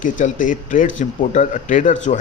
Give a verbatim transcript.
के चलते trades importer traders जो